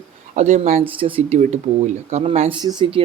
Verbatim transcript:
അത് Manchester city വിട്ട് പോവില്ല. കാരണം മാഞ്ചസ്റ്റർ സിറ്റി